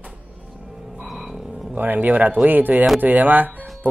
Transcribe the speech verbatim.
con envío gratuito y demás, y demás